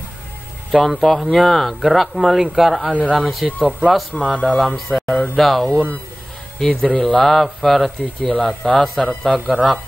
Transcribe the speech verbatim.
Contohnya, gerak melingkar aliran sitoplasma dalam sel daun Hydrilla verticillata serta gerak